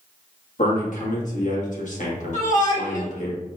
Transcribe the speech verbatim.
Bernie, come into the editor's sanctum, slammed Peter.